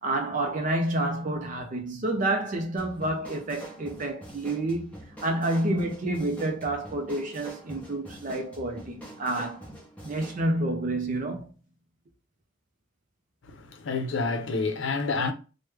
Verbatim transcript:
and organized transport habits. So that system work effect- effectively and ultimately better transportations improves life quality and national progress, you know. Exactly. And